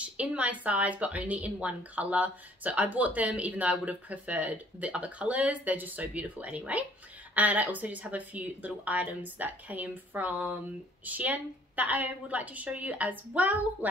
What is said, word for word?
in my size, but only in one color. So I bought them even though I would have preferred the other colors. They're just so beautiful anyway. And I also just have a few little items that came from Shein that I would like to show you as well. Like